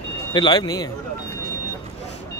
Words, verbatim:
ये लाइव नहीं है।